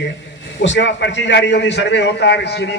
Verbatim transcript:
उसके बाद पर्ची जारी होगी, सर्वे होता है।